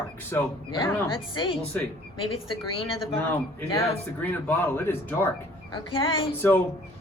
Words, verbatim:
So yeah, I don't know. Let's see. We'll see. Maybe it's the green of the bottle. No, it, no. yeah, it's the green of the bottle. It is dark. Okay. So